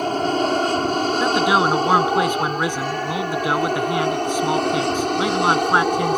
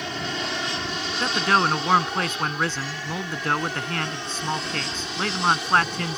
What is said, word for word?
Set the dough in a warm place when risen. Mold the dough with the hand into small cakes. Lay them on flat tins